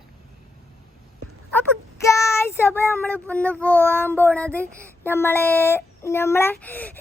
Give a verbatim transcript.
അപ്പൊ ഗായ്സ്, അപ്പൊ നമ്മളിപ്പോ ഒന്ന് പോവാൻ പോണത് നമ്മളെ നമ്മളെ